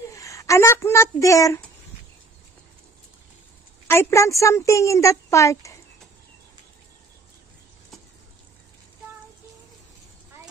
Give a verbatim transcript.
Anak, not there. I plant something in that part.